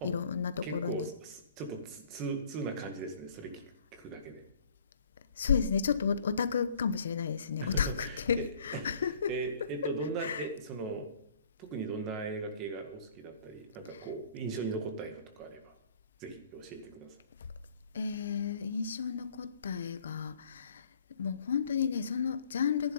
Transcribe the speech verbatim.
あ、いろんなとこ結構ろに。ちょっとつ通通な感じですね、それ聞く聞くだけで。そうですね、ちょっとオオタクかもしれないですね、オタクって。えええっとどんなえその特にどんな映画系がお好きだったり、なんかこう印象に残った映画とかあればぜひ教えてください。えー印象に残った映画、もう本当にね、そのジャンルが